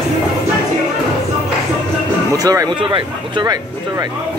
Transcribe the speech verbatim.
Move to the right, move to the right, move to the right, move to the right.